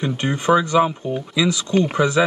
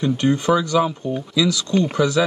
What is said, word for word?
can do. For example, in school, present